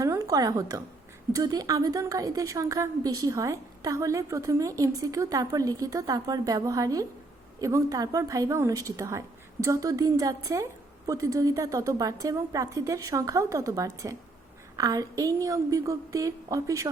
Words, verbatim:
নির্ধারণ করা হতো। যদি আবেদনকারীদের সংখ্যা বেশি হয় তাহলে প্রথমে এমসিকিউ, তারপর লিখিত, তারপর ব্যবহারিক এবং তারপর ভাইভা অনুষ্ঠিত হয়। যত দিন যাচ্ছে প্রতিযোগিতা তত বাড়ছে এবং প্রার্থীদের সংখ্যাও তত বাড়ছে। আর এই নিয়োগ বিজ্ঞপ্তির অফিস